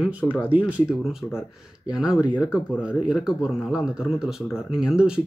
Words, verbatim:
சொல்கிறார். அதே விஷயத்தை இவரும் சொல்கிறார். ஏன்னா அவர் இறக்க போகிறாரு. இறக்க போகிறனால அந்த தருணத்தில் சொல்கிறார், நீங்கள் எந்த விஷயத்தை